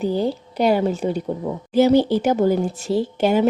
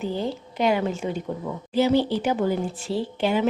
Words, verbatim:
দিয়ে ক্যারামেল তৈরি করব। আমি এটা বলে নিচ্ছি, ক্যারামেল